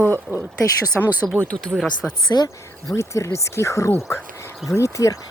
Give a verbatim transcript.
Те, що само собою тут виросло, це витвір людських рук, витвір